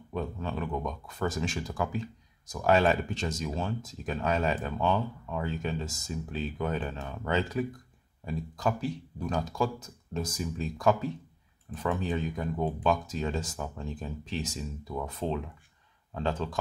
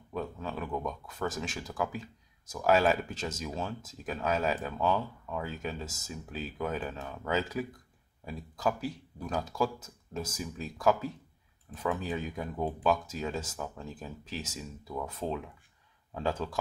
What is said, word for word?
well, I'm not going to go back. First, let me show you to copy. So highlight the pictures you want. You can highlight them all, or you can just simply go ahead and uh, right click and copy. Do not cut, just simply copy. And from here, you can go back to your desktop and you can paste into a folder, and that will